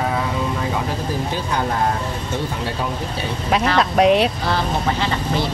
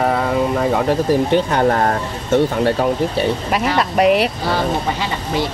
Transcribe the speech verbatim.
À, gọi cho tôi tìm trước hay là tự phận đời con trước chị? Bài hát đặc biệt, à, một bài hát đặc biệt.